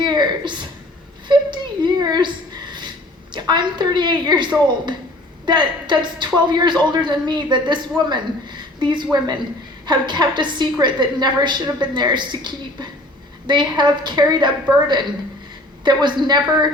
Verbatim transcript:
years, fifty years. I'm thirty-eight years old. That that's twelve years older than me, that this woman, these women have kept a secret that never should have been theirs to keep. They have carried a burden that was never